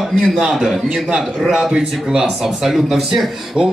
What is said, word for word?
Не надо, не надо, радуйте класс абсолютно всех.